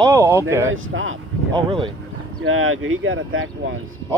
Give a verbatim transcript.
Oh, okay. Then I stopped. Yeah. Oh, really? Yeah, he got attacked once. Oh.